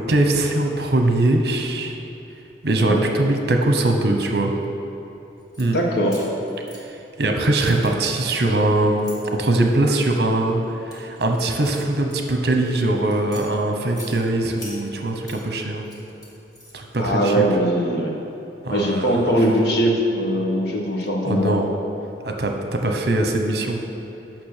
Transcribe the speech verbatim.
K F C en premier, mais j'aurais plutôt mis le tacos en deux, tu vois. Hmm. D'accord. Et après, je serais parti sur un, en troisième place sur un, un petit fast-food un petit peu quali, genre euh, un Five Guys ou tu vois, un truc un peu cher. Un truc pas très Ah ouais, cheap. ouais, ouais, j'ai pas encore le budget pour euh, manger dans ce genre Oh d'endroit. non, ah, t'as t'as pas fait assez de missions.